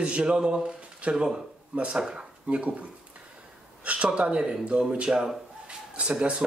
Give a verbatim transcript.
Jest zielono-czerwona. Masakra. Nie kupuj. Szczota, nie wiem, do mycia sedesu.